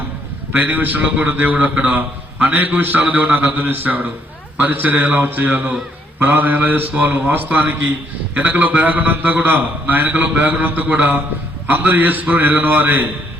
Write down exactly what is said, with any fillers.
ప్రతి విషయంలో కూడా దేవుడు అక్కడ అనేక విషయాలు దేవుడు నాకు అర్థం చేశాడు. పరిచర్య ఎలా చేయాలో, ప్రార్థన ఎలా చేసుకోవాలో. వాస్తవానికి వెనకలో బ్యాగునంతా కూడా నా వెనకలో బ్యాగునంతా కూడా అందరూ యేసు ప్రభువుని ఎరగని వారే.